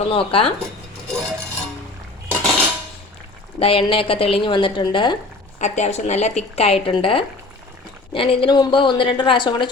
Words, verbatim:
നോക്കാം. ദാ എണ്ണയൊക്കെ തെളിഞ്ഞ് വന്നിട്ടുണ്ട്. അത്യാവശ്യം നല്ല തിക്കായിട്ടുണ്ട്. ഞാൻ ഇതിനു മുമ്പ് ഒന്ന് രണ്ട് പ്രാവശ്യം കൂടെ